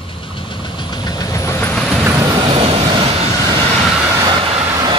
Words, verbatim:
(no speech)